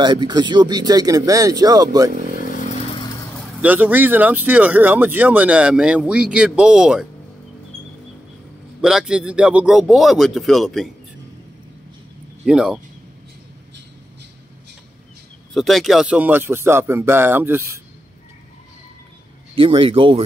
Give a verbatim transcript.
Right, because you'll be taken advantage of, but there's a reason I'm still here. I'm a Gemini, man. We get bored. But I can never grow bored with the Philippines. You know. So thank y'all so much for stopping by. I'm just getting ready to go over